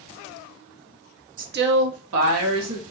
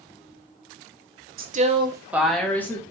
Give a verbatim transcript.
Still, fire isn't